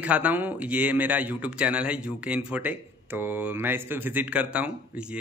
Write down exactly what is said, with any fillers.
दिखाता हूँ। ये मेरा यूट्यूब चैनल है यूके इन्फोटेक, तो मैं इस पर विज़िट करता हूँ। ये